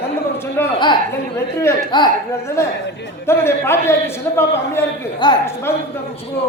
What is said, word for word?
கண்ணு சொன்னா எங்க வெற்றிவேல் தன்னுடைய பாட்டியாருக்கு சின்னப்பாப்பா அம்மையாருக்கு